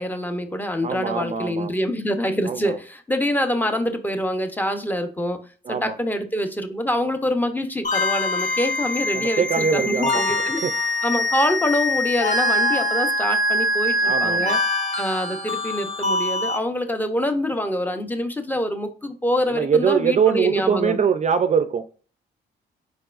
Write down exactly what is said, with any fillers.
எல்லாமே கூட அன்றாட ஆமா, ஆமா, வாழ்க்கையில ஆமா. இன்றியமையாதது ஆயிருச்சு. ஆமா. திடீர்னு அத மறந்துட்டு போயிருவாங்க. சார்ஜ்ல இருக்கும். ஸோ ஆமா. டக்குன்னு எடுத்து வச்சிருக்கும்போது, அவங்களுக்கு ஒரு மகிழ்ச்சி. பரவால்ல நம்ம கேட்காமயே நம்ம ரெடியா கேட்காமயே வருது. வச்சிருக்காங்கன்னு ஆமா. சொல்லிட்டு. ஆமா கால் பண்ணவும் முடியாது. ஏன்னா வண்டி அப்பதான் ஸ்டார்ட் பண்ணி போயிட்டுருப்பாங்க. ஆமாமா. அ அத திருப்பி நிறுத்த முடியாது. அவங்களுக்கு அத உணர்ந்துருவாங்க. ஒரு அஞ்சு நிமிஷத்துல ஒரு முக்குக்கு போகுற ஆனா வரைக்கும் ஏதோ தான் ஏதோ ஒண்ணு வீட்டுடைய ஞாபகம். வுட்டுட்டோமேன்ற ஒரு ஞாபகம் இருக்கும்.